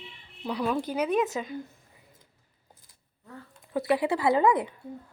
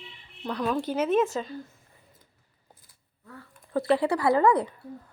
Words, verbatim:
মামাম কিনে দিয়েছে? ফুচকা খেতে ভালো লাগে?